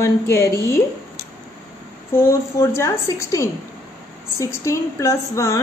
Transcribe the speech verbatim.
one carry, four four ja sixteen, sixteen plus one